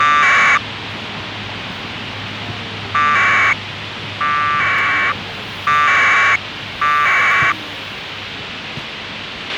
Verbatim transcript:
(no speech)